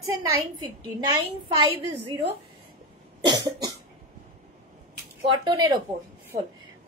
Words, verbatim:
আছে nine fifty, nine five zero কটনের ওপর ফুল